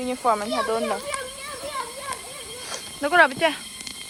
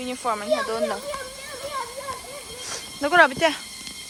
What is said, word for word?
ยูนิฟอร์มมันค่ะโดนเหรอแล้วก็เราไปเจ้า